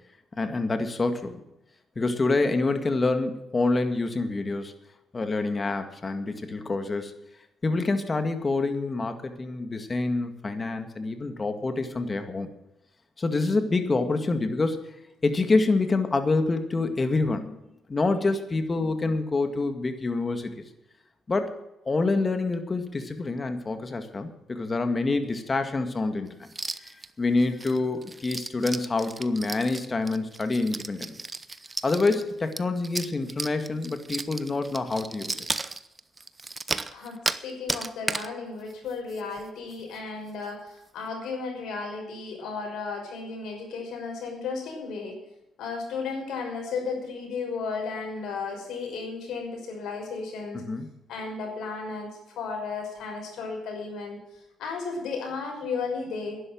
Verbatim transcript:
And, and that is so true. Because today, anyone can learn online using videos, uh, learning apps, and digital courses. People can study coding, marketing, design, finance, and even robotics from their home. So this is a big opportunity because education become available to everyone, not just people who can go to big universities. But online learning requires discipline and focus as well because there are many distractions on the internet. We need to teach students how to manage time and study independently. Otherwise, technology gives information, but people do not know how to use it. Speaking of the learning, virtual reality and uh, augmented reality or uh, changing education is interesting way. A student can visit a three D world and uh, see ancient civilizations Mhm. and uh, planets, forests, and historical events as if they are really there.